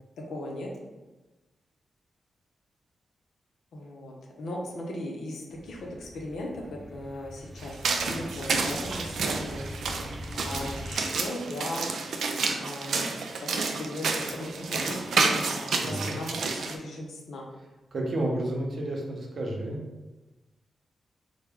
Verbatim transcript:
Такого нет? Вот. Но смотри, из таких вот экспериментов это сейчас а, ещё я, а, такой эксперимент режим сна. Каким образом, интересно, расскажи.